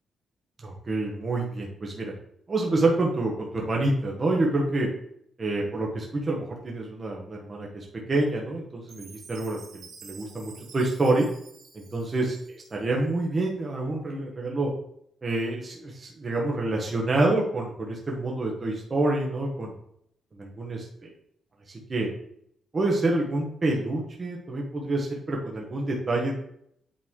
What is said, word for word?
Ok, muy bien. Pues mira, vamos a empezar con tu, con tu hermanita, ¿no? Yo creo que eh, por lo que escucho, a lo mejor tienes una, una hermana que es pequeña, ¿no? Entonces me dijiste algo que, que le gusta mucho Toy Story. Entonces estaría muy bien algún re- regalo, eh, s- s- digamos, relacionado con, con este mundo de Toy Story, ¿no? Con, con algún, este, así que puede ser algún peluche, también podría ser, pero con algún detalle